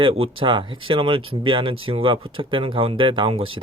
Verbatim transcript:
오 차 핵실험을 준비하는 징후가 포착되는 가운데 나온 것이다.